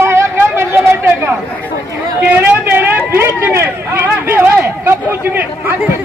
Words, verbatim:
आया क्या मिलने बैठेगा तेरे मेरे बीच में कपूच में